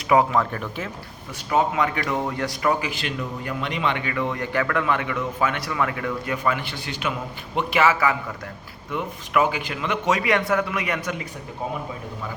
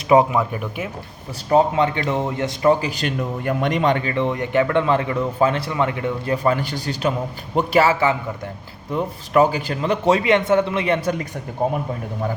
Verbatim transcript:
Stock market. Okay, तो stock market हो या स्टॉक एक्सचेंज हो या मनी मार्केट हो या कैपिटल मार्केट हो, फाइनेंशियल मार्केट हो या फाइनेंशियल सिस्टम हो, वो क्या काम करता है. तो स्टॉक एक्सचेंज मतलब कोई भी आंसर है, तुम लोग ये आंसर लिख सकते हो, कॉमन पॉइंट है तुम्हारा.